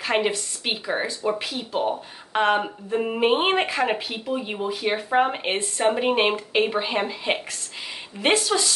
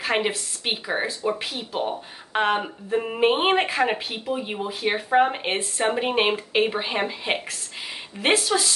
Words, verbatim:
kind of speakers or people. Um, the main kind of people you will hear from is somebody named Abraham Hicks. This was